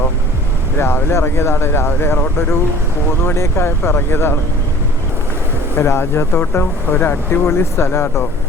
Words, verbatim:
രാവിലെ ഇറങ്ങിയതാണ്. രാവിലെ ഇറങ്ങോട്ടൊരു മൂന്ന് മണിയൊക്കെ ആയപ്പോൾ ഇറങ്ങിയതാണ്. രാജാത്തോട്ടം ഒരു അടിപൊളി സ്ഥലം കേട്ടോ.